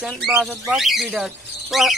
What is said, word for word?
ten बासठ बार speed है। तो